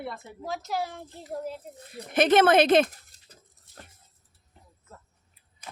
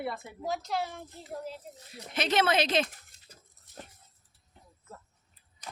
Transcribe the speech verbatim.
हे घे मग हे घे